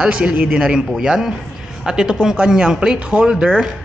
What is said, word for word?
L E D na rin po yan. At ito pong kanyang plate holder